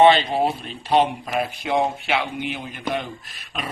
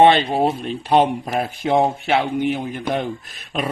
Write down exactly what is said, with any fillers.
ហើយរស់លេងធំប្រែខ្យល់ខ្យៅងាវចឹងទៅ